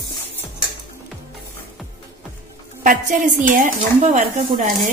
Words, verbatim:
பச்சரிசிய ரொம்ப வறுக்க கூடாது.